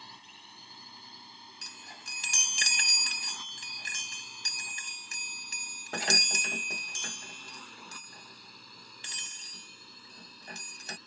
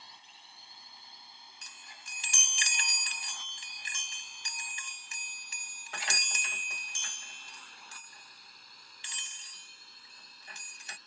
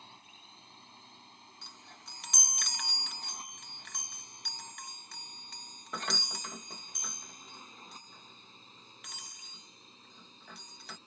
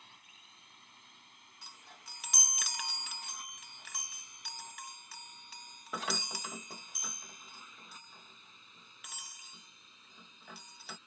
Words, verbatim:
(no speech)